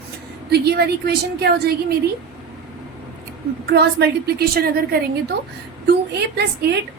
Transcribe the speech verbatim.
तो ये वाली इक्वेशन क्या हो जाएगी मेरी, क्रॉस मल्टीप्लीकेशन अगर करेंगे तो टू ए प्लस एट